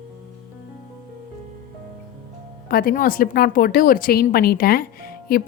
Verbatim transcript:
பார்த்திங்கன்னா ஒரு slip not போட்டு ஒரு செயின் பண்ணிட்டேன். இப்போ